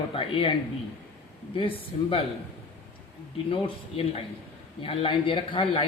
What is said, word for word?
होता है A and B. This symbol denotes A line. यहाँ लाइन दे रखा है, लाइन